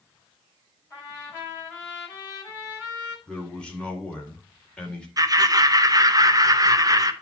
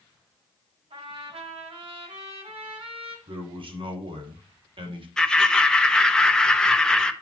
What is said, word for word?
There was nowhere any